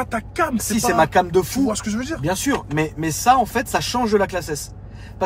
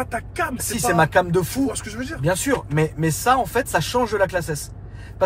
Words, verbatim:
ta cam. Si, c'est ma cam de fou. Tu vois ce que je veux dire? Bien sûr, mais, mais ça, en fait, ça change la classe S.